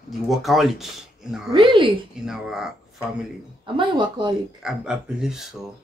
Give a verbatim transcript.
the workaholic in our really in our family. Am I a workaholic? I, I believe so.